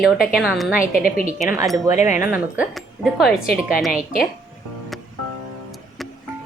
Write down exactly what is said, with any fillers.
ഇതിലോട്ടൊക്കെ നന്നായിട്ട് തന്നെ പിടിക്കണം. അതുപോലെ വേണം നമുക്ക് ഇത് കുഴച്ചെടുക്കാനായിട്ട്.